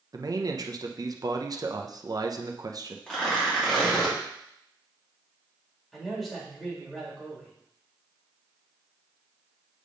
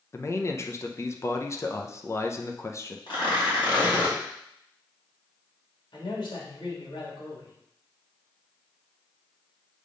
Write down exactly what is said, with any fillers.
The main interest of these bodies to us lies in the question. I noticed that he's reading me rather coldly.